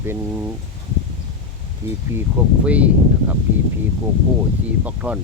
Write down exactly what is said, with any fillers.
เป็น พี พี โคกฟรีนะครับ พี พี โกโก้ จี บักทอน